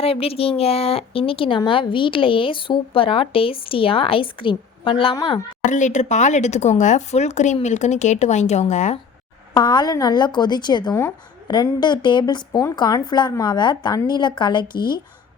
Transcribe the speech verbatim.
எப்படி இருக்கீங்க? இன்றைக்கி நம்ம வீட்டிலையே சூப்பராக டேஸ்டியாக ஐஸ்கிரீம் பண்ணலாமா? அரை லிட்டர் பால் எடுத்துக்கோங்க. ஃபுல் க்ரீம் மில்க்குன்னு கேட்டு வாங்கிக்கோங்க. பால் நல்லா கொதித்ததும் ரெண்டு டேபிள் ஸ்பூன் கார்ன்ஃப்ளவர் மாவை தண்ணியில் கலக்கி